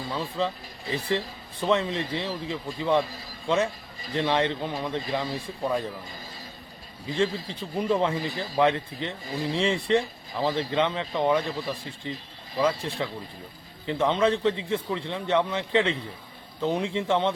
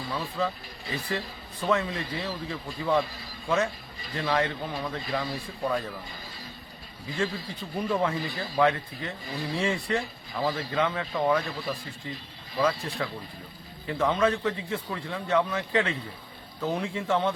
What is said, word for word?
মানুষরা এসে সবাই মিলে যেয়ে ওদিকে প্রতিবাদ করে যে না এরকম আমাদের গ্রামে এসে করা যাবে না। বিজেপির কিছু গুন্ডা বাহিনীকে বাইরে থেকে উনি নিয়ে এসে আমাদের গ্রামে একটা অরাজকতা সৃষ্টি করার চেষ্টা করেছিল। কিন্তু আমরা যে জিজ্ঞেস করেছিলাম যে আপনাকে কে ডেকেছে, তো উনি কিন্তু আমাদের